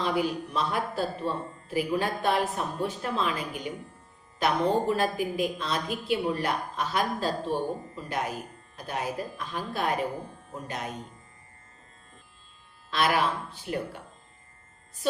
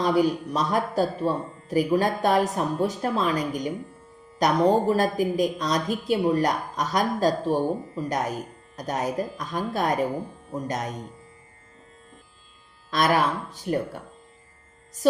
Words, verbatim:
ആത്മാവിൽ മഹത്തത്വം ത്രിഗുണത്താൽ സമ്പുഷ്ടമാണെങ്കിലും തമോ ഗുണത്തിൻ്റെ ആധിക്യമുള്ള അഹന്തത്വവും ഉണ്ടായി, അതായത് അഹങ്കാരവും ഉണ്ടായി. ആറാം ശ്ലോകം.